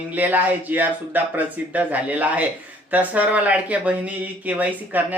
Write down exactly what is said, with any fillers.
निघलेला आहे, जी आर सुद्धा प्रसिद्ध झालेला आहे। तर सर्व लाडक्या बहिणी ई केवायसी करण्या